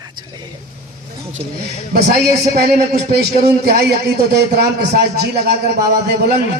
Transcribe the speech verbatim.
बस आइए, इससे पहले मैं कुछ पेश करूं। इंतहाई अकीदत और एहतराम के साथ जी लगाकर बाबा से बुलंद